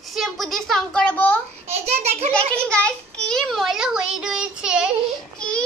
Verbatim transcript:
Shampoo দিয়ে স্নান করাবো। এই যে দেখেন দেখেন গাইস কি ময়লা হয়ে রয়েছে, কি